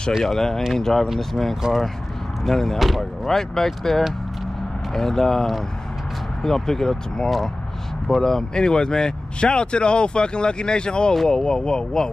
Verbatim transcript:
Show y'all that I ain't driving this man car, none of that. I park it right back there, and um, we're gonna pick it up tomorrow. But um, anyways, man, shout out to the whole fucking Lucky Nation. Oh, whoa, whoa, whoa, whoa.